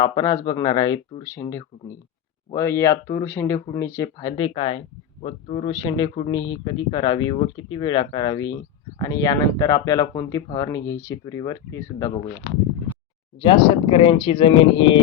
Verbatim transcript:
आपण आज बघणार आहे तूर शेंडे खुडणी व या तूर शेंडे खुडणीचे फायदे काय व तूर शेंडे खुडणी ही कधी करावी व किती वेळा करावी आणि यानंतर आपल्याला कोणती फवारणी घ्यायची तुरीवर ते सुद्धा बघूया. ज्या शेतकऱ्यांची जमीन ही